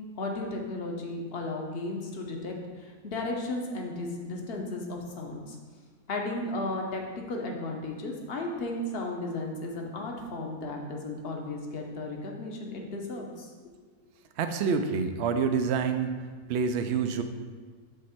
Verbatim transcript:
Audio technology allow games to detect directions and dis- distances of sounds, adding uh, tactical advantages. I think sound design is an art form that doesn't always get the recognition it deserves. Absolutely. Audio design plays a huge